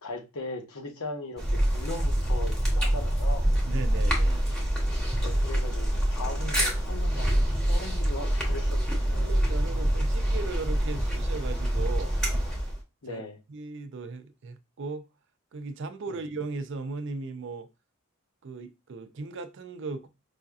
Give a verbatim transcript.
갈 때 두리짱이 이렇게 분명부터 하잖아요. 네네. 그래가지고 다음에 하는 거 그랬거든요. 저는 찌개를 이렇게 주셔가지고 네. 기도 했고 거기 잠보를 이용해서 어머님이 뭐 그 그 김 같은 거